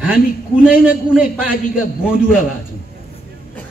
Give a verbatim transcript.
हामी कुनै न कुनै पार्टीका बन्धुवा भएको छौँ।